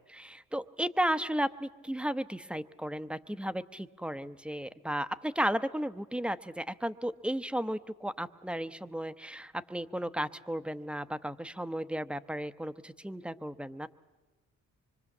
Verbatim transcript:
তো এটা আসলে আপনি কিভাবে ডিসাইড করেন বা কিভাবে ঠিক করেন যে বা আপনার কি আলাদা কোনো রুটিন আছে যে একান্ত এই সময়টুকু আপনার এই সময় আপনি কোনো কাজ করবেন না বা কাউকে সময় দেওয়ার ব্যাপারে কোনো কিছু চিন্তা করবেন না?